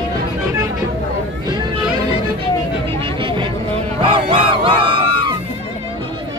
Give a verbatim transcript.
Wow, wow, wow.